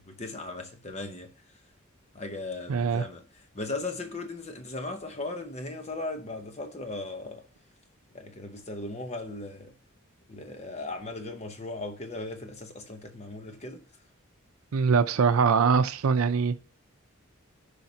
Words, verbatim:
وتسعة مثلا تمانية، حاجة من آه. زمن. بس اصلا سيلك رود دي، انت أنت سمعت حوار ان هي طلعت بعد فترة، يعني كانوا بيستخدموها ل... لأعمال غير مشروعة وكده، وهي في الأساس أصلا كانت معمولة لكده. لا بصراحة أنا أصلا يعني